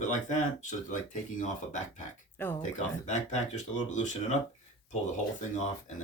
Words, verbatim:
But like that, so it's like taking off a backpack. Oh, okay. Take off the backpack just a little bit, loosen it up, pull the whole thing off, and